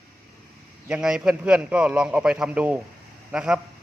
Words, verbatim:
ยังไงเพื่อนๆก็ลองเอาไปทำดูนะครับ